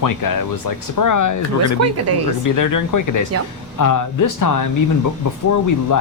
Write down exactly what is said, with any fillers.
Cuenca. It was like, surprise, we're going to be, we're gonna be there during Cuenca Days. Yep. Uh, this time, even b before we left,